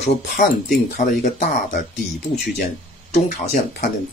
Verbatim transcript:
说判定它的一个大的底部区间，中长线判定